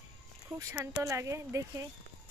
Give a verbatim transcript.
খুব শান্ত লাগে দেখে।